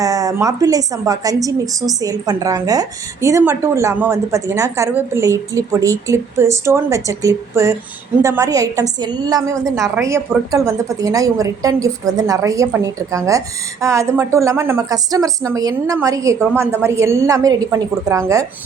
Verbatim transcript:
மாப்பிள்ளை சம்பா கஞ்சி மிக்ஸும் சேல் பண்ணுறாங்க. இது மட்டும் இல்லாமல் வந்து பார்த்திங்கன்னா கருவேப்பிள்ளை இட்லி பொடி, கிளிப்பு, ஸ்டோன் வச்ச கிளிப்பு, இந்த மாதிரி ஐட்டம்ஸ் எல்லாமே வந்து நிறைய பொருட்கள் வந்து பார்த்திங்கன்னா இவங்க ரிட்டன் கிஃப்ட் வந்து நிறைய பண்ணிகிட்ருக்காங்க. அது மட்டும் இல்லாமல் நம்ம கஸ்டமர்ஸ் நம்ம என்ன மாதிரி கேட்குறோமோ அந்த மாதிரி எல்லாமே ரெடி பண்ணி கொடுக்குறாங்க.